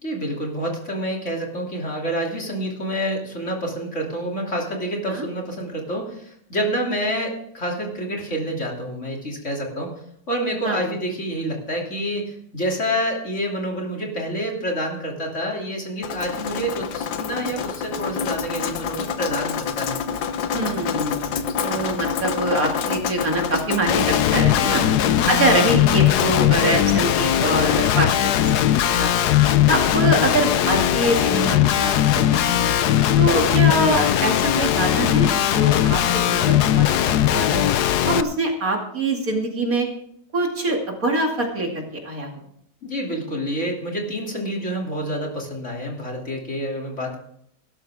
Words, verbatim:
जी, बिल्कुल, बहुत हद तक मैं ये कह सकता हूँ कि हाँ, अगर आज भी संगीत को मैं सुनना पसंद करता हूँ, मैं ख़ासकर देखिए तब हाँ, सुनना पसंद करता हूँ, जब ना मैं ख़ासकर क्रिकेट खेलने जाता हूँ, मैं ये चीज़ कह सकता हूँ। और मेरे को आज भी हाँ, देखिए यही लगता है कि जैसा ये मनोबल मुझे पहले प्रदान करता था, ये संगीत आज भी मुझे उतना या उससे थोड़ा-सा ज़्यादा कह लीजिए मनोबल प्रदान करता है। हुँ। तो मतलब आपको ये गाना काफ़ी भारी लगता है, है ना? अच्छा रही ये तो रैप संगीत और पाश्चात्य संगीत की बात। अब अगर भारतीय सिनेमा की बात करें, तो क्या ऐसा कोई गाना है जो आपको सुनकर बहुत अच्छा लगा और उसने आपकी ज़िंदगी में कुछ बड़ा फ़र्क लेकर के आया हो? जी, बिल्कुल, ये मुझे तीन संगीत जो हैं बहुत ज़्यादा पसंद आए हैं भारतीय के अगर मैं बात